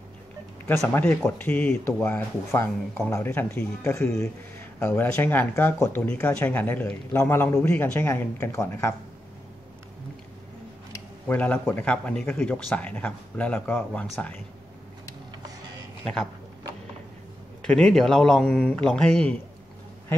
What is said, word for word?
ก็สามารถที่จะกดที่ตัวหูฟังของเราได้ทันทีก็คือเอ่อเวลาใช้งานก็กดตัวนี้ก็ใช้งานได้เลยเรามาลองดูวิธีการใช้งานกันกันก่อนนะครับเวลาเรากดนะครับอันนี้ก็คือยกสายนะครับแล้วเราก็วางสายนะครับทีนี้เดี๋ยวเราลองลองให้